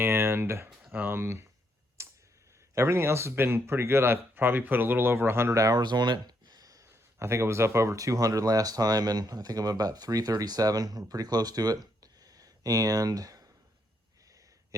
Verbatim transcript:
and um, everything else has been pretty good. I've probably put a little over one hundred hours on it. I think I was up over two hundred last time, and I think I'm about three thirty-seven. We're pretty close to it. And